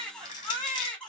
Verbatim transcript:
(no speech)